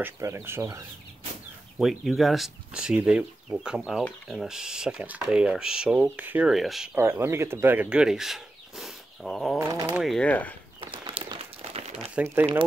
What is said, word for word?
fresh bedding. So wait, you guys see, they will come out in a second. They are so curious. All right, let me get the bag of goodies. Oh yeah, I think they know